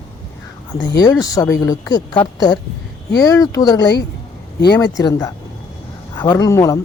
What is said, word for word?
அந்த ஏழு சபைகளுக்கு கர்த்தர் ஏழு தூதர்களை நியமித்திருந்தார். அவர்கள் மூலம்